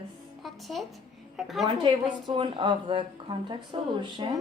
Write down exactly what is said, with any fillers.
That's it. One tablespoon of the contact solution.